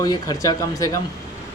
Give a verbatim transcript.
ये खर्चा कम से कम